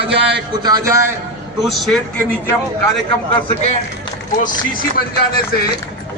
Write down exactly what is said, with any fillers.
आ जाए कुछ आ जाए तो उस शेड के नीचे हम कार्यक्रम कर सके। तो सीसी बन जाने से